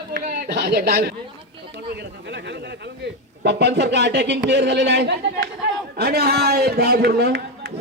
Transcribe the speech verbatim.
पप्पांसारखा attacking clear झालेला आहे आणि हा एक धाव पूर्ण